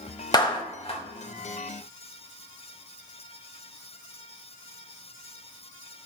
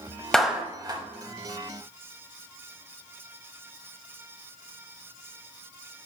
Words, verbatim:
(no speech)